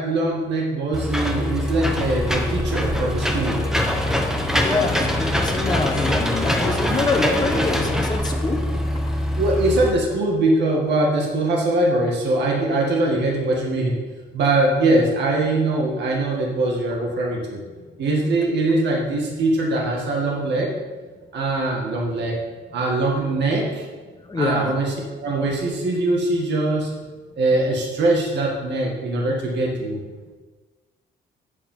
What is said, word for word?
Long neck boys is like a, a teacher or school. Yeah, it's at school. Well, it's at the school because but the school has a library, so I I totally get what you mean. But yes, I know I know that boss you are referring to. It is the, it is like this teacher that has a long leg, uh, long leg, a long neck. Yeah. Uh, when she and when she sees you, she just uh, stretch that neck in order to get you.